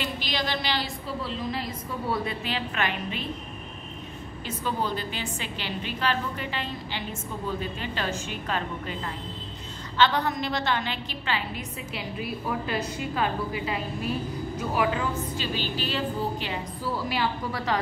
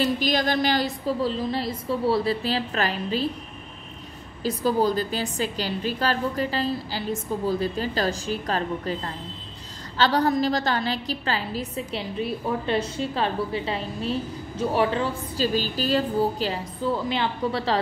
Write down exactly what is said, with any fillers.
Simply अगर मैं इसको बोलूँ ना, इसको बोल देते हैं प्राइमरी, इसको बोल देते हैं सेकेंडरी कार्बोकेटाइन एंड इसको बोल देते हैं टर्शरी कार्बोकेटाइन। अब हमने बताना है कि प्राइमरी, सेकेंडरी और टर्शरी कार्बोकेटाइन में जो ऑर्डर ऑफ स्टेबिलिटी है वो क्या है। सो so, मैं आपको बता